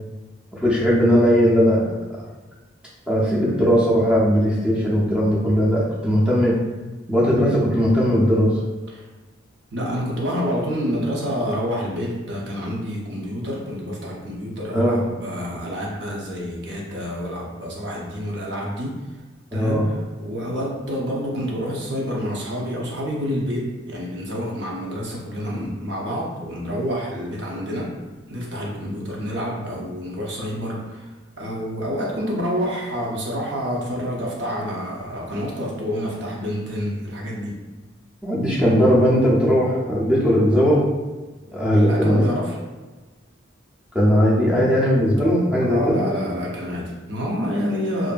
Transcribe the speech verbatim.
مكنتش احب ان انا ايه ان انا اسيب الدراسه واروح العب بلاي ستيشن والكلام ده كله. لا كنت مهتم وقت الدراسه، كنت مهتم بالدراسه. لا انا كنت بهرب على طول من المدرسه اروح البيت، كان عندي كمبيوتر كنت بفتح الكمبيوتر اه. العب آه، العاب بقى زي جاتا والعب صلاح الدين والالعاب دي. تمام. اه. واوقات برضه كنت بروح السايبر مع اصحابي او صحابي يجوا لي البيت، يعني بنزوغ مع المدرسه كلنا مع بعض ونروح البيت عندنا نفتح الكمبيوتر نلعب او نروح سايبر. او اوقات كنت بروح بصراحه اتفرج افتح على قناه كرتون، افتح بنتن الحاجات دي. محدش كان بيعرف ان انت بتروح البيت ولا بتزوغ؟ اهلك لا كانوا كانوا يعرفوا. كان عادي عادي يعني بالنسبه لهم حاجه زي اه لا كده. لا لا كان عادي، ما هم يعني